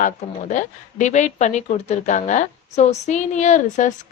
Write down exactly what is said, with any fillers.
பார்க்கும்போது டிவைட் பண்ணி கொடுத்துருக்காங்க. So senior research